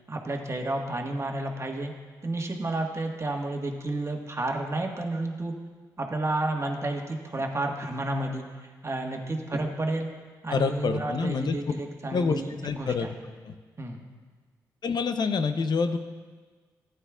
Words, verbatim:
आपल्या चेहऱ्यावर पाणी मारायला पाहिजे. तर निश्चित मला वाटतं त्यामुळे देखील फार नाही परंतु आपल्याला म्हणता येईल की थोड्याफार प्रमाणामध्ये अ, नक्कीच फरक पडेल फरक आणि मला पडतो ना, वाटतं ही म्हणजे देखील एक छोट्या चांगली गोष्टीचाही गोष्ट फरक आहे. पडतो. हं. तर मला सांगा ना, की जेव्हा तू